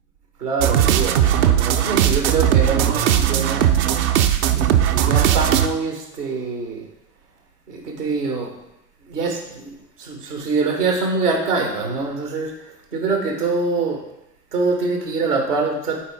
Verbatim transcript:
Claro, sí, sí, yo creo que era una cuestión ya está muy, este, eh, ¿qué te digo? Ya es, su- sus ideologías son muy arcaicas, ¿no? Entonces, yo creo que todo, todo tiene que ir a la par, o sea,